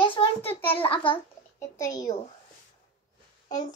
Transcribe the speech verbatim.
I just want to tell about it to you. And